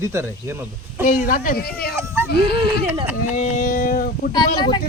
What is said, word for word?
ದಿತಾರೆ ಏನದು